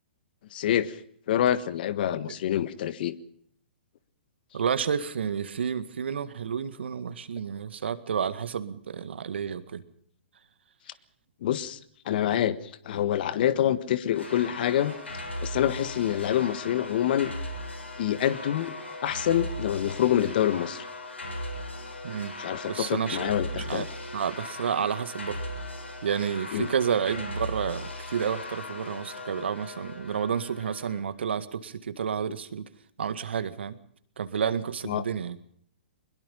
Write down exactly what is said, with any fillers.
سيف، ايه رأيك في اللعيبة المصريين المحترفين؟ والله شايف يعني في في منهم حلوين وفي منهم وحشين، يعني ساعات تبقى على حسب العقلية وكده. بص انا معاك، هو العقلية طبعا بتفرق وكل حاجة. بس انا بحس ان اللعيبة المصريين عموما بيأدوا احسن لما بيخرجوا من الدوري المصري. مم. مش عارف بس أنا تتفق ش... معايا ولا تختلف. آه، بس لا، على حسب برضه. يعني في مم. كذا لعيب بره كتير قوي احترفوا بره مصر، كانوا بيلعبوا مثلا رمضان صبحي مثلا، ما طلع ستوك سيتي وطلع هدرسفيلد ما عملش حاجة، فاهم؟ كان في الأهلي مكسر اه، الدنيا يعني.